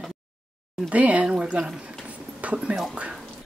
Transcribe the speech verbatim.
And then we're going to put milk.